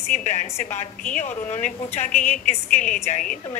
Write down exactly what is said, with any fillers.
किसी ब्रांड से बात की और उन्होंने पूछा कि ये किसके लिए चाहिए, तो मैं